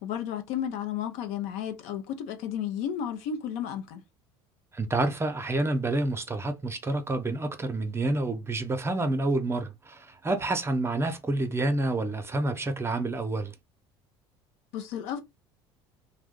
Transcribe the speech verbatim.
وبرضه اعتمد على مواقع جامعات أو كتب أكاديميين معروفين كلما أمكن. أنت عارفة أحيانًا بالاقي مصطلحات مشتركة بين أكتر من ديانة ومش بافهمها من أول مرة، أبحث عن معناها في كل ديانة والّا أفهمها بشكل عام الأول؟ بص الأفضل